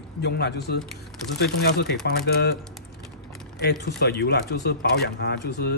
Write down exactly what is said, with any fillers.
用啦，就是可是最重要是可以放那个 air tooth 的油啦，就是保养它，就是